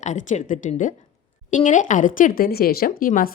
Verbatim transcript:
അരച്ചെടുത്തിട്ടുണ്ട്. ഇങ്ങനെ അരച്ചെടുത്തതിന് ശേഷം ഈ മസാല